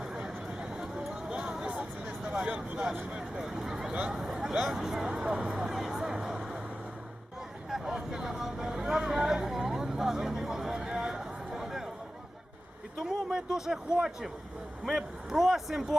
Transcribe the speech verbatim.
І тому ми дуже хочемо, ми просимо